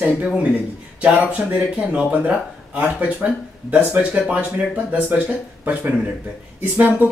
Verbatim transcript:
Time पे वो मिलेगी। चार ऑप्शन दे रखे हैं, नौ पंद्रह, आठ पचपन, दस बजकर पांच मिनट पर, दस बजकर पचपन मिनट पे। इसमें हमको